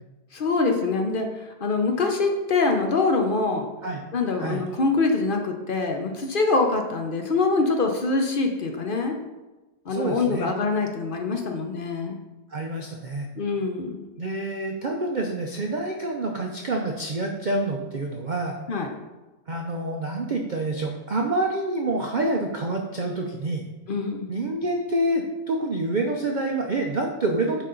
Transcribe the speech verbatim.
そうですね。で、あの、昔って、あの、道路も、はい。なんだろう、あの、はい。コンクリートじゃなくって、もう土が多かったんで、その分ちょっと涼しいっていうかね、あの、そうですね。温度が上がらないっていうのもありましたもんね。ありましたね。うん。で、多分ですね、世代間の価値観が違っちゃうのっていうのは、はい。あの、なんて言ったらいいでしょう、あまりにも早く変わっちゃう時に、うん。人間って特に上の世代は、え、だって俺の